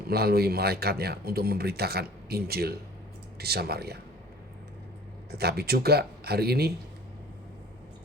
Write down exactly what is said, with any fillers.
melalui malaikatnya untuk memberitakan Injil di Samaria. Tetapi juga hari ini